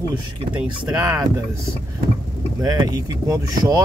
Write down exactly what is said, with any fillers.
que tem estradas, né, e que quando chove